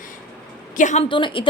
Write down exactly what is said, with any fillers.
कि हम दोनों